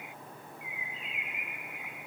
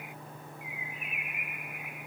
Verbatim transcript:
(no speech)